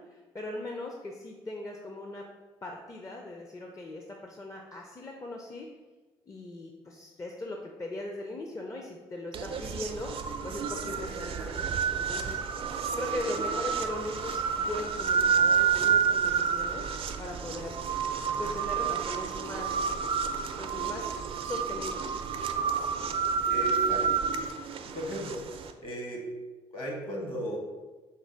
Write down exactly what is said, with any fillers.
pero al menos que sí tengas como una partida de decir, ok, esta persona así la conocí y pues esto es lo que pedía desde el inicio, ¿no? Y si te lo está pidiendo, pues es porque es necesario. Creo que lo mejor es ser honestos, buenos comunicadores de nuestras necesidades para poder pues, tener relaciones más, pues, más sostenibles. Exacto. Por ejemplo, eh, ahí cuando